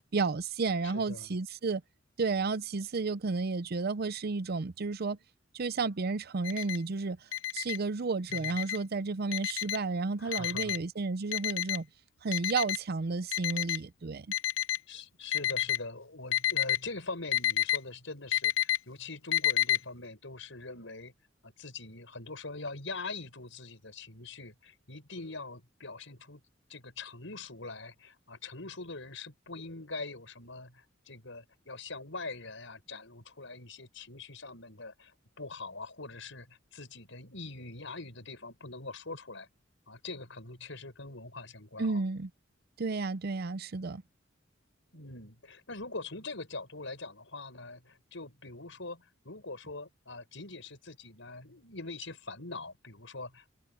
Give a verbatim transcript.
表现。然后是的。其次对，然后其次就可能也觉得会是一种就是说就向别人承认你就是是一个弱者，然后说在这方面失败了，然后他老一辈有一些人就是会有这种很要强的心理，对。是是的是的，我呃，这个方面你说的是真的是，尤其中国人这方面都是认为，啊，自己很多时候要压抑住自己的情绪，一定要表现出这个成熟来，啊，成熟的人是不应该有什么这个要向外人啊，展露出来一些情绪上面的不好啊，或者是自己的抑郁压抑的地方不能够说出来，啊，这个可能确实跟文化相关哦。嗯，对呀对呀，是的。嗯，那如果从这个角度来讲的话呢，就比如说，如果说，啊，仅仅是自己呢，因为一些烦恼，比如说